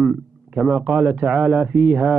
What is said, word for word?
كما قال تعالى فيها